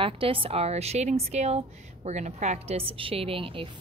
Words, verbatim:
Practice our shading scale. We're going to practice shading a